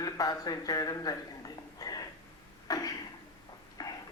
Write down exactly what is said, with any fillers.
Bill pass చేయడం జరిగింది.